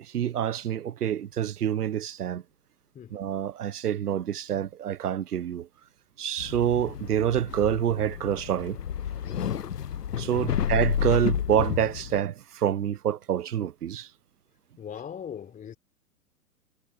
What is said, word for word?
he asked me, okay, just give me this stamp. Mhm. Uh, I said, no, this stamp I can't give you. So there was a girl who had crushed on him. So that girl bought that stamp from me for thousand rupees. Wow.